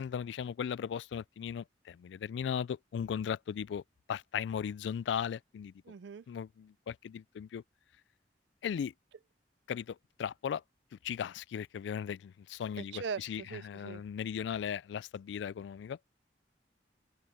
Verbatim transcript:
diciamo quella proposta un attimino termine determinato, un contratto tipo part-time orizzontale, quindi tipo, Mh-mh. mhmm, qualche diritto in più. E lì, capito, trappola, tu ci caschi perché ovviamente il il sogno Eh di qualsiasi, certo, sì, sì, sì. ehm, meridionale è la stabilità economica.